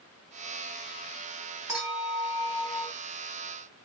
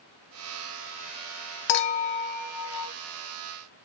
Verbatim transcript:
(no speech)